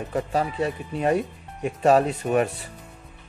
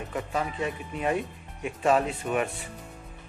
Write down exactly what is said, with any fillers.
कप्तान की आयु कितनी आई? इकतालीस वर्ष।